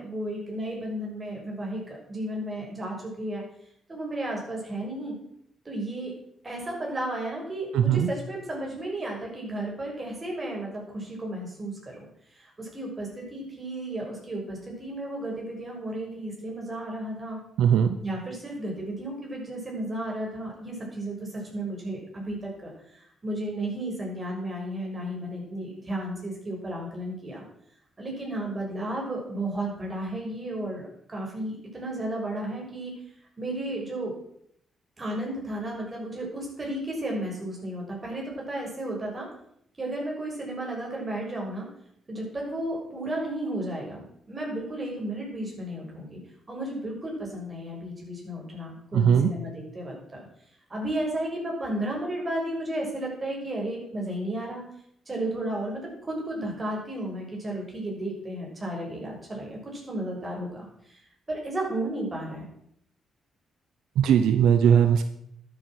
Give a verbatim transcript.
वो एक नए बंधन में, वैवाहिक जीवन में जा चुकी है, तो वो मेरे आस-पास है नहीं। तो ये ऐसा बदलाव आया ना कि हुँ, मुझे हुँ। सच में अब समझ में नहीं आता कि घर पर कैसे मैं मतलब खुशी को महसूस करूँ। उसकी उपस्थिति थी या उसकी उपस्थिति में वो गतिविधियाँ हो रही थी इसलिए मज़ा आ रहा था, हुँ, हुँ। या फिर सिर्फ़ गतिविधियों की वजह से मज़ा आ रहा था। ये सब चीज़ें तो सच में मुझे अभी तक मुझे नहीं संज्ञान में आई हैं, ना ही मैंने इतनी ध्यान से इसके ऊपर आकलन किया। लेकिन हाँ, बदलाव बहुत बड़ा है ये, और काफ़ी इतना ज़्यादा बड़ा है कि मेरे जो आनंद था ना, मतलब मुझे उस तरीके से अब महसूस नहीं होता। पहले तो पता है ऐसे होता था कि अगर मैं कोई सिनेमा लगा कर बैठ जाऊँ ना, तो जब तक वो पूरा नहीं हो जाएगा, मैं बिल्कुल एक मिनट बीच में नहीं उठूँगी, और मुझे बिल्कुल पसंद नहीं है बीच-बीच में उठना हुँ, कोई भी हुँ। सिनेमा देखते वक़्त। अभी ऐसा है कि मैं पंद्रह मिनट बाद ही मुझे ऐसे लगता है कि अरे! मज़ा ही नहीं आ रहा, चलो थोड़ा और, मतलब खुद को धकाती हूँ मैं कि चलो ठीक है देखते हैं, अच्छा लगेगा अच्छा लगेगा, कुछ तो मज़ेदार होगा। पर ऐसा हो नहीं पा रहा है। जी, जी, मैं जो है